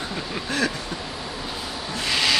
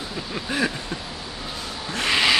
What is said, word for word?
(no speech)